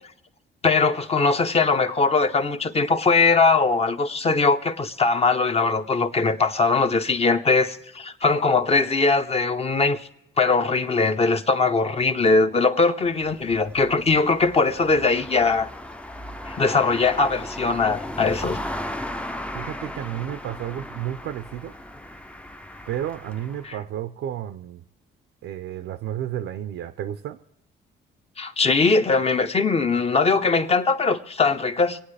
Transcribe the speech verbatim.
Pero, pues, con no sé si a lo mejor lo dejaron mucho tiempo fuera o algo sucedió que, pues, estaba malo y la verdad, pues, lo que me pasaron los días siguientes fueron como tres días de una inf- pero horrible, del estómago horrible, de lo peor que he vivido en mi vida. Que- Y yo creo que por eso desde ahí ya desarrollé aversión a, a eso. Fíjate que a mí me pasó algo muy parecido, pero a mí me pasó con eh, las nueces de la India. ¿Te gusta? Sí, a mí me, sí, no digo que me encanta, pero están ricas.